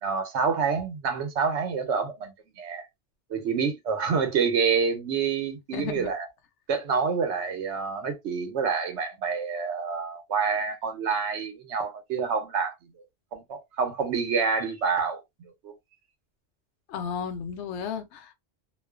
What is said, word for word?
uh, sáu tháng, năm đến sáu tháng gì đó tôi ở một mình trong nhà. Tôi chỉ biết uh, chơi game với kiểu như là kết nối với lại uh, nói chuyện với lại bạn bè uh, qua online với nhau, chứ không làm gì được, không có không không đi ra đi vào được luôn. Ờ đúng rồi á.